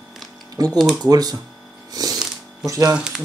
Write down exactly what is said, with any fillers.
Un cubo de bolsa. Pues ya